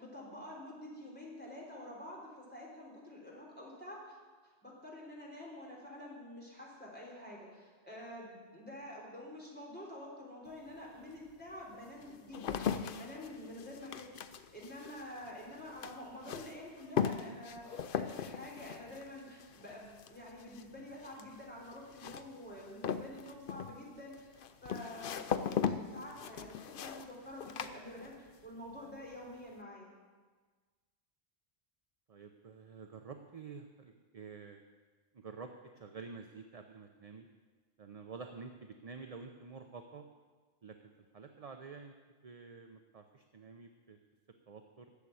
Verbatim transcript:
مطبّقة لمدة يومين تلاتة ورا بعض، فساعتها من كتر الإرهاق أو التعب باضطر إن أنا أنام وأنا فعلًا مش حاسة بأي حاجة. آآ ده وده ومش موضوع توتر، موضوع إن أنا من التعب بانام جدًا، بانام من غير ما أحس. إنما إنما على م مدار الأيام كلها أنا نفس الحاجة، أنا دايمًا ب يعني بالنسبة لي باتعب جدًا على ما أروح النوم، وبالنسبة لي النوم صعب جدًا. ف ساعات باحس إن أنا متوترة جدًا قبل ما أنام، والموضوع ده يوميًا معايا. طيب جرّبتِ ح ت جرّبتِ تشغّلي مزيكا قبل ما تنامي؟ لأن الواضح إن أنتِ بتنامي لو أنتِ مرهقة، لكن في الحالات العادية أنتِ ب ما بتعرفيش تنامي، بتحسّي بتوتُّر.